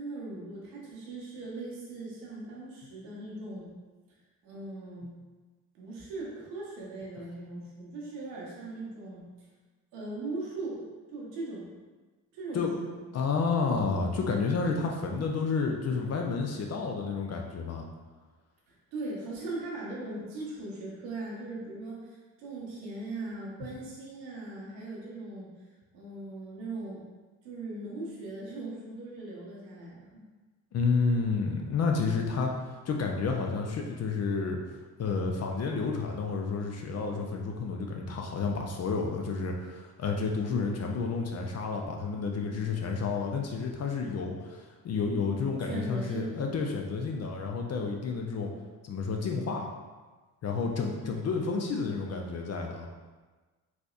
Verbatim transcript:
那如果它其实是类似像当时的那种，嗯，不是科学类的那种书，就是有点儿像那种，呃，巫术，就这种这种就书。啊，就感觉像是他焚的都是就是歪门邪道的那种感觉吗？对，好像他把那种基础学科啊，就是比如说种田呀、观星啊，还有这种，嗯，那种就是农学的这种书都是留了下来的。嗯，那其实他就感觉好像是就是呃坊间流传的或者说是学到的时候焚书坑儒，就感觉他好像把所有的就是呃这些读书人全部都弄起来杀了，把他们的这个知识全烧了。但其实他是有有有这种感觉，选像择性的。是哎对选择性的，然后带有一定的这种怎么说净化，然后整整顿风气的那种感觉在的。